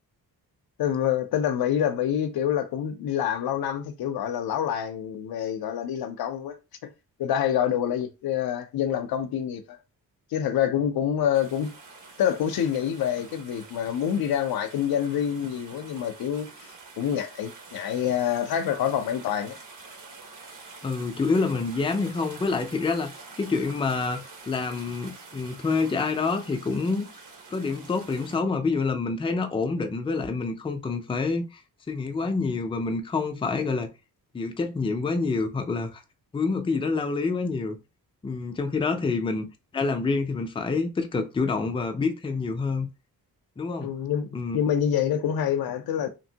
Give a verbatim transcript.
Tên là Mỹ, là Mỹ kiểu là cũng đi làm lâu năm thì kiểu gọi là lão làng về, gọi là đi làm công á. Người ta hay gọi đùa là gì? Ờ, dân làm công chuyên nghiệp á. Chứ thật ra cũng cũng ờ, cũng tức là cũng suy nghĩ về cái việc mà muốn đi ra ngoài kinh doanh riêng nhiều quá, nhưng mà kiểu cũng ngại ngại ờ, thoát ra khỏi vòng an toàn á. Ừ, chủ yếu là mình dám hay không, với lại thiệt ra là cái chuyện mà làm ừ, thuê cho ai đó thì cũng có điểm tốt và điểm xấu, mà ví dụ là mình thấy nó ổn định, với lại mình không cần phải suy nghĩ quá nhiều, và mình không phải gọi là chịu trách nhiệm quá nhiều, hoặc là vướng vào cái gì đó lao lý quá nhiều. Ừ, trong khi đó thì mình đã làm riêng thì mình phải tích cực chủ động và biết thêm nhiều hơn, đúng Ừ, không? nhưng Ừ. nhưng mà như vậy nó cũng hay mà, tức là